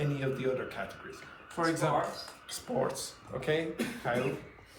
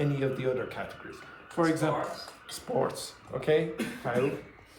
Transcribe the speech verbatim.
any of the other categories. For example, sports, sports okay? Kyle?